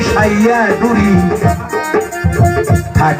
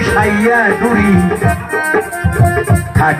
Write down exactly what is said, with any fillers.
ছাইয়া দুরি